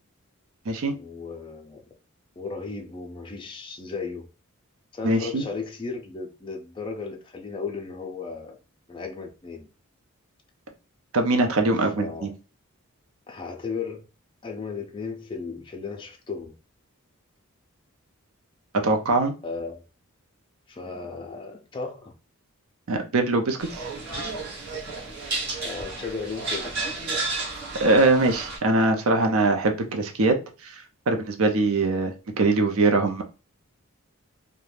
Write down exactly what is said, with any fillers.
ماشي. و... ورهيب ومفيش زيه. بس انا ماشي. متفرجتش عليه كتير ل- للدرجة اللي تخليني اقول ان هو من اجمل اتنين. طب مين هتخليهم اجمل اتنين؟ فهعتبر اجمل اتنين في, ال... في اللي انا شفتهم. اتوقعهم. آه فتوقع. آه، بيرلو وبسكوت. آه، تشابي الونسو. آه ماشي، انا بصراحه انا احب الكلاسيكيات. فانا بالنسبه لي آه، ميكاليلي وفييرا هم